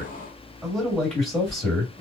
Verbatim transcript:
A little like yourself, sir.